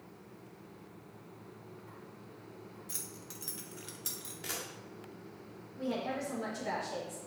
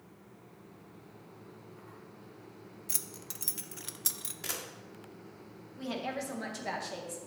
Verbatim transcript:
We had ever so much about Shakespeare.